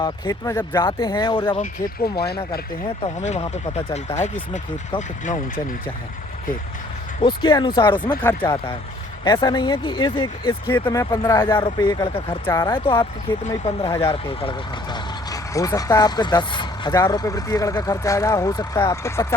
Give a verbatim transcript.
खेत में जब जाते हैं और जब हम खेत को मुआयना करते हैं तो हमें वहाँ पे पता चलता है कि इसमें खेत का कितना ऊंचा नीचा है खेत, उसके अनुसार उसमें खर्च आता है। ऐसा नहीं है कि इस एक इस खेत में पंद्रह हज़ार रुपये एकड़ का खर्चा आ रहा है तो आपके खेत में भी पंद्रह हज़ार रुपये एकड़ का खर्चा आ रहा है। हो सकता है आपके दस हज़ार रुपये प्रति एकड़ का खर्चा आ जाए, हो सकता है आपको पचास